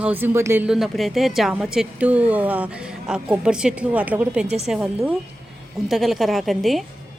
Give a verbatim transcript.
Housing బోర్డులో ఇల్లు ఉన్నప్పుడు అయితే జామ చెట్టు, కొబ్బరి చెట్లు అట్లా కూడా పెంచేసేవాళ్ళు. గుంతగలక రాకండి.